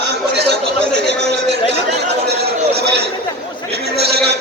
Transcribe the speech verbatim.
বিভিন্ন জায়গায়